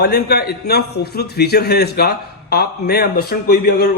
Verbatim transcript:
volume का इतना खूबसूरत फीचर है इसका, आप मैं बसन कोई भी अगर